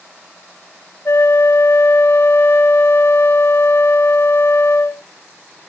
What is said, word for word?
(no speech)